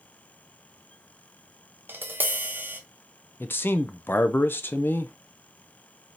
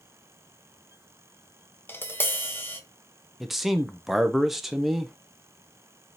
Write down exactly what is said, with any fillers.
It seemed barbarous to me.